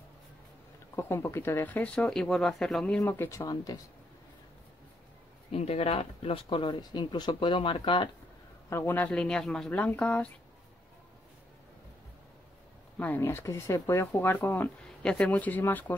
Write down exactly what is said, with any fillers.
Cojo un poquito de gesso y vuelvo a hacer lo mismo que he hecho antes. Integrar los colores. Incluso puedo marcar algunas líneas más blancas. Madre mía, es que se puede jugar con y hacer muchísimas cosas.